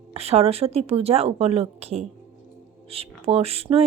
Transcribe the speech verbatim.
সরস্বতী পূজা উপলক্ষে প্রশ্ন